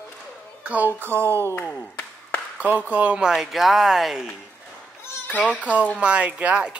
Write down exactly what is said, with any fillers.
Coco. Coco, my guy. Coco, my guy.